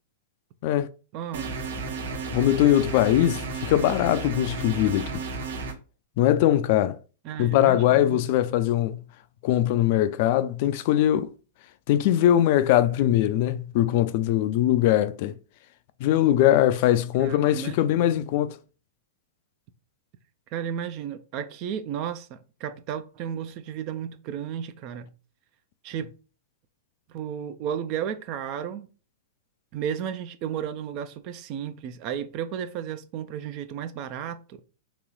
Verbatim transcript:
É, Ah, como eu tô em outro país, fica barato o custo de vida aqui. Não é tão caro. No é, Paraguai, imagino. você vai fazer um compra no mercado, tem que escolher, o- tem que ver o mercado primeiro, né? Por conta do, do lugar até. Vê o lugar, faz compra, Cara, mas fica bem imagino. mais em conta. Cara, imagino. Aqui, nossa, capital tem um custo de vida muito grande, cara. Tipo, o aluguel é caro, mesmo a gente, eu morando num lugar super simples. Aí, para eu poder fazer as compras de um jeito mais barato,